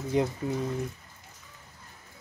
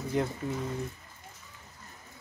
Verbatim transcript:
Give me